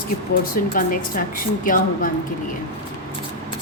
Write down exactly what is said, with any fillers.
कि पर्सन का next action क्या होगा उनके लिए।